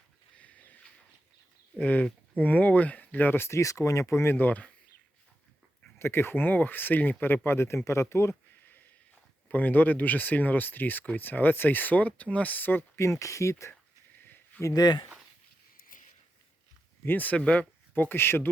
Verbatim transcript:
умови для розтріскування помідор. В таких умовах сильні перепади температур, помідори дуже сильно розтріскуються. Але цей сорт, у нас сорт Pink Hit іде, він себе поки що дуже